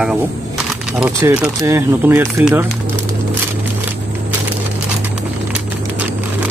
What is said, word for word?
লাগাবো। আর হচ্ছে এটা হচ্ছে নতুন এয়ার ফিল্টার,